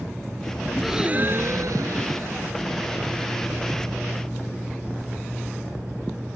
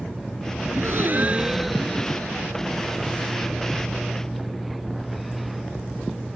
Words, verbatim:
(no speech)